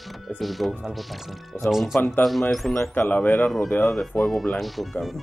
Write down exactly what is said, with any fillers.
Ese es ghost, algo así. O sea, un fantasma es una calavera rodeada de fuego blanco, cabrón.